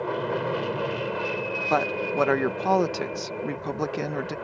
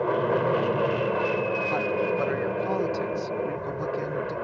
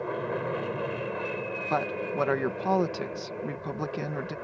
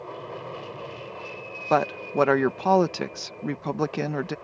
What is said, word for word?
But what are your politics, Republican or